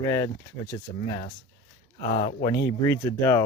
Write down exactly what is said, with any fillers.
red, which is a mess. Uh, when he breeds a doe,